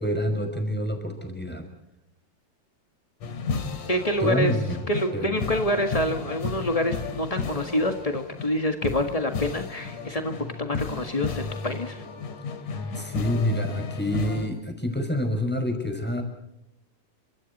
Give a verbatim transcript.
fuera no he tenido la oportunidad. ¿Qué, qué lugares, qué, qué, qué lugares, algunos lugares no tan conocidos, pero que tú dices que valga la pena, están un poquito más reconocidos en tu país? Sí, mira, aquí, aquí pues tenemos una riqueza